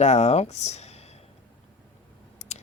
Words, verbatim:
Thanks.